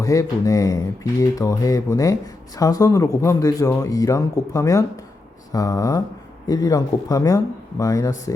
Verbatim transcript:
해분의 b의 더해분의 사선으로 곱하면 되죠. 이랑 곱하면 사, 일이랑 곱하면 마이너스